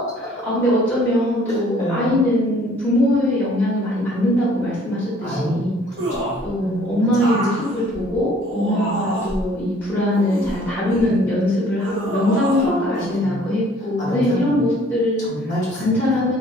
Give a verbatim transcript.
아 근데 어쩌면 또 예. 아이는 부모의 영향을 많이 받는다고 아유 말씀하셨듯이 그렇죠. 또 엄마의 모습을 보고 엄마가 또 이 불안을 잘 다루는 연습을 하고 명상도 아까 하신다고 했고 아 네 이런 명상 모습들을 정말 좋습니다. 관찰하면